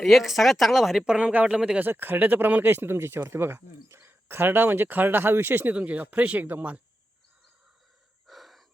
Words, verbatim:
एक सगळ्यात चांगला भारी परिणाम काय वाटला माहिती कसं, खरड्याचं प्रमाण काहीच नाही तुमच्या याच्यावरती बघा. खरडा म्हणजे खरडा हा विशेष नाही तुमच्या, फ्रेश एकदम माल.